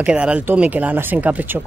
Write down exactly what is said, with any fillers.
a quedar al Tommy, que la Ana se encaprichó